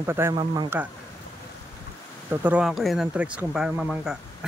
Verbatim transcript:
pa tayo mamangka. Tuturuan ko yun ng tricks kung paano mamangka.